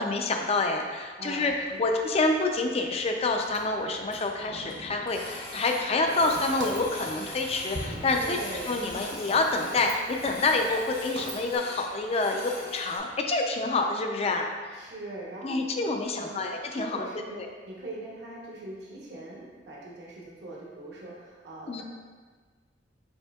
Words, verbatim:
没想到哎，就是我提前不仅仅是告诉他们我什么时候开始开会，还还要告诉他们我有可能推迟，但是推迟的时候你们也要等待，你等待了以后会给你什么一个好的一个一个补偿，哎，这个挺好的，是不是啊？是，然后哎，这个我没想到哎，这挺好的，对对对。你可以跟他就是提前把这件事情做，就比如说，呃嗯。